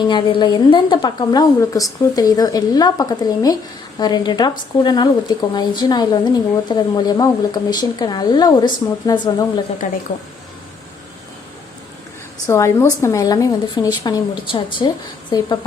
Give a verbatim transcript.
நீங்கள் அதில் எந்தெந்த பக்கம்லாம் உங்களுக்கு ஸ்க்ரூ தெரியுதோ எல்லா பக்கத்துலேயுமே ரெண்டு ட்ராப்ஸ் கூடனாலும் ஊற்றிக்கோங்க. இன்ஜின் ஆயில் வந்து நீங்கள் ஊற்றுறது மூலமா உங்களுக்கு மிஷினுக்கு நல்ல ஒரு ஸ்மூத்னஸ் வந்து உங்களுக்கு கிடைக்கும். ஸோ ஆல்மோஸ்ட் நம்ம எல்லாமே வந்து ஃபினிஷ் பண்ணி முடிச்சாச்சு. ஸோ இப்போ